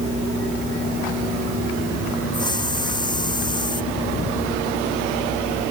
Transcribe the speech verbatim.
(no speech)